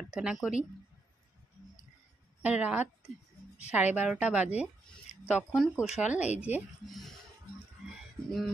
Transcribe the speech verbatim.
প্রার্থনা করি। রাত সাড়ে বারোটা বাজে, তখন কুশল এই যে